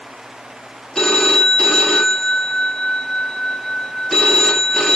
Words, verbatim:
(no speech)